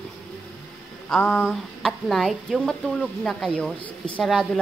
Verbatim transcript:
uh, at night, yung matulog na kayo, isarado lang